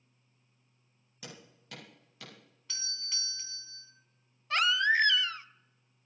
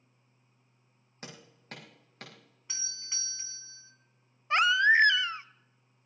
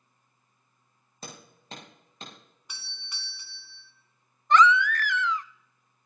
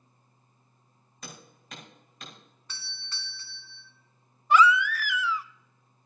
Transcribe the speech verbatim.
(no speech)